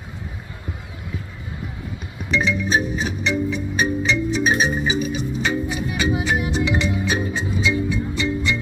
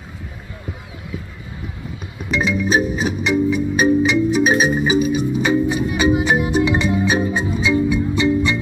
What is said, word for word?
(no speech)